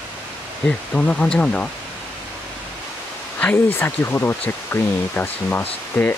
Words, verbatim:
え、どんな感じなんだ？はい、先ほどチェックインいたしまして、